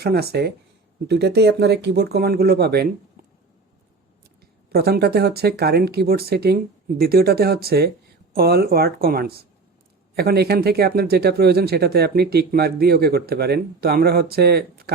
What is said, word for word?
Option আছে, দুইটাতেই আপনারা keyboard কমান্ডগুলো পাবেন। প্রথমটাতে হচ্ছে কারেন্ট কিবোর্ড সেটিং, দ্বিতীয়টাতে হচ্ছে অল ওয়ার্ড কমান্ডস। এখন এখান থেকে আপনার যেটা প্রয়োজন সেটাতে আপনি টিক মার্ক দিয়ে ওকে করতে পারেন। তো আমরা হচ্ছে